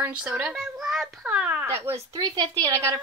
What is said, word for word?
orange soda. That was three fifty, and I got it